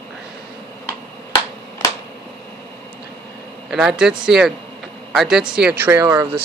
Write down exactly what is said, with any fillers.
And I did see a, I did see a trailer of this